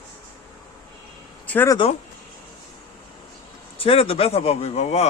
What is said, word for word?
ছেড়ে দাও ছেড়ে দাও ব্যথা পাবে বাবা